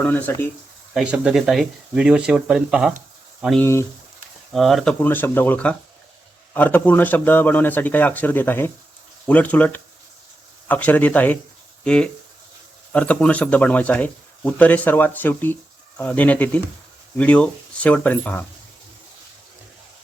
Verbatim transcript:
बनवण्यासाठी काही शब्द देत आहे. व्हिडिओ शेवटपर्यंत पहा आणि अर्थपूर्ण शब्द ओळखा. अर्थपूर्ण शब्द बनवण्यासाठी काही अक्षर देत आहे, उलटसुलट अक्षरे देत आहे, ते अर्थपूर्ण शब्द बनवायचा आहे. उत्तरे सर्वात शेवटी देण्यात येतील. व्हिडिओ शेवटपर्यंत पहा.